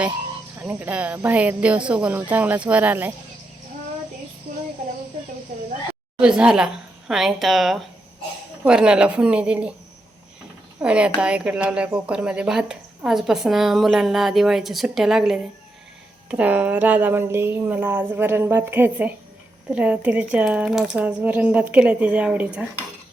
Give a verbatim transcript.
आणि इकडं बाहेर दिवस उगवून चांगलाच वर आलाय झाला आणि तर वरणाला फोडणी दिली आणि आता इकडे लावलाय कुकरमध्ये भात. आजपासून मुलांना दिवाळीच्या सुट्ट्या लागलेल्या तर राधा म्हणली मला आज वरण भात खायचं आहे तर तिच्या नावाचा आज वरण भात केला तिच्या आवडीचा.